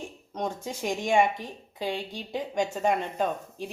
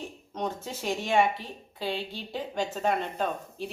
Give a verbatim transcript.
മുറിച്ച് ശരിയാക്കി കഴുകിയിട്ട് വെച്ചതാണ് കേട്ടോ. ഇത്